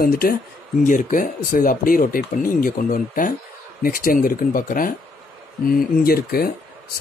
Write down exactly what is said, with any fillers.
வந்துட்டு இங்கே இருக்குது. ஸோ இதை அப்படியே ரொட்டேட் பண்ணி இங்கே கொண்டு வந்துட்டேன். நெக்ஸ்ட் எங்கே இருக்குதுன்னு பார்க்குறேன். இங்கே இருக்குது.